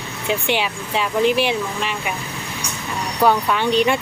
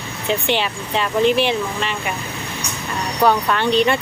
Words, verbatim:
แซ่บๆจากบริเวณหม่องนั่งกะกว้างขวางดีเนาะ